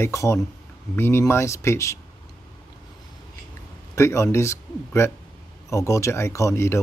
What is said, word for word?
icon, minimize page. Click on this grab or Gojek icon either